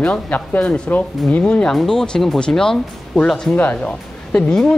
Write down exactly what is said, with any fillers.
그러면 약배열일수록 미분량도 지금 보시면 올라 증가하죠. 근데 미분